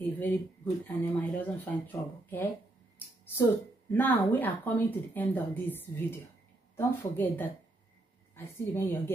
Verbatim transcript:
a very good animal. He doesn't find trouble. Okay, so now we are coming to the end of this video. Don't forget that I still remain your guest.